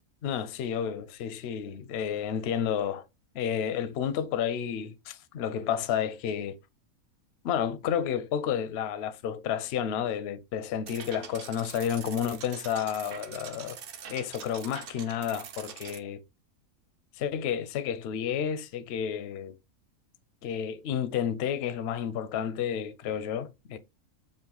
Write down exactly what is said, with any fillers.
No, sí, obvio, sí, sí, eh, entiendo eh, el punto. Por ahí lo que pasa es que, bueno, creo que poco de la, la frustración, ¿no? De, de- de sentir que las cosas no salieron como uno pensaba, la- eso creo más que nada, porque sé que, sé que estudié, sé que, que intenté, que es lo más importante, creo yo.